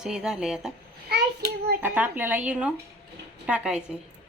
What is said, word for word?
हे झाले आता आता आपल्याला इनो टाकायचे.